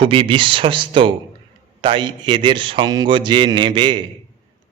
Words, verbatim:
খুবই বিশ্বস্ত, তাই এদের সঙ্গ যে নেবে